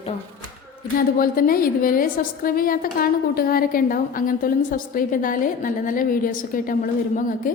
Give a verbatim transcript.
കേട്ടോ. പിന്നെ അതുപോലെ തന്നെ ഇതുവരെ സബ്സ്ക്രൈബ് ചെയ്യാത്ത കാണുന്ന കൂട്ടുകാരൊക്കെ ഉണ്ടാവും. അങ്ങനത്തെ ഒന്ന് സബ്സ്ക്രൈബ് ചെയ്താൽ നല്ല നല്ല വീഡിയോസൊക്കെ ആയിട്ട് നമ്മൾ വരുമ്പോൾ നിങ്ങൾക്ക്